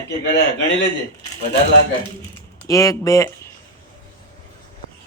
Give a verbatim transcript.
કે કરે ગણી લેજે વધારે લાગે એક બે